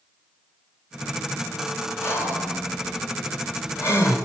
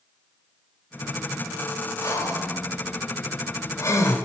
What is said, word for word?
(no speech)